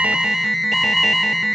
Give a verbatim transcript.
(no speech)